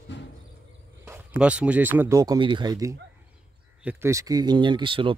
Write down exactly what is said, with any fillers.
बस मुझे इसमें दो कमी दिखाई दी। एक तो इसकी इंजन की स्लो